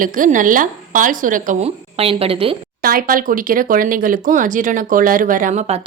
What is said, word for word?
நல்லா பால் சுரக்கவும் பயன்படுது. தாய்ப்பால் குடிக்கிற குழந்தைங்களுக்கும் அஜீரண கோளாறு வராமல் பார்த்து